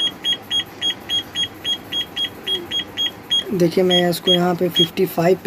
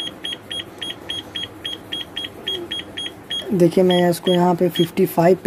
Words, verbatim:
देखिए मैं इसको यहाँ पे पचपन पे